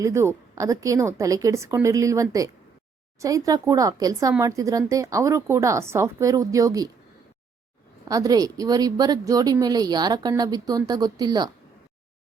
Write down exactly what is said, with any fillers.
ತಿಳಿದು ಅದಕ್ಕೇನೋ ತಲೆ ಕೆಡಿಸಿಕೊಂಡಿರಲಿಲ್ವಂತೆ. ಚೈತ್ರ ಕೂಡ ಕೆಲಸ ಮಾಡ್ತಿದ್ರಂತೆ. ಅವರು ಕೂಡ ಸಾಫ್ಟ್ವೇರ್ ಉದ್ಯೋಗಿ. ಆದರೆ ಇವರಿಬ್ಬರ ಜೋಡಿ ಮೇಲೆ ಯಾರ ಕಣ್ಣ ಬಿತ್ತು ಅಂತ ಗೊತ್ತಿಲ್ಲ.